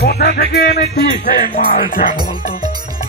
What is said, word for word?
কোথা থেকে এনেছি সেই মালটা বলতো।